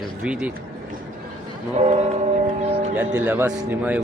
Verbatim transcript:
видеть. Ну, я для вас снимаю